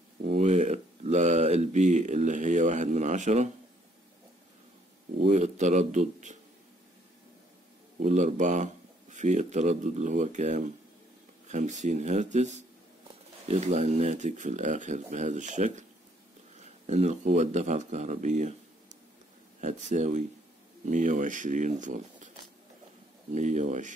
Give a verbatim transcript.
والبي اللي هي واحد من عشرة، والتردد والأربعة في التردد اللي هو كام؟ خمسين هرتز. يطلع الناتج في الآخر بهذا الشكل، إن القوة الدفع الكهربية هتساوي مية وعشرين فولت. مية وعشرين